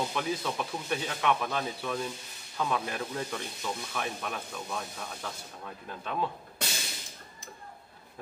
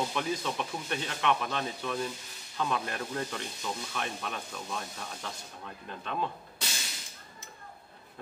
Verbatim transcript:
police of pathum te hi aka pana ni chuanin hamar le regulator in som kha in balance lo wa in ta adjust angai tin an tam